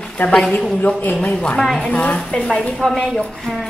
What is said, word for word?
แต่ใบนี้คงยกเองไม่ไหวไม่อันนี้เป็นใบที่พ่อแม่ยกให้